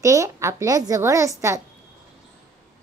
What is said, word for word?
ते आपल्या जवळ असतात.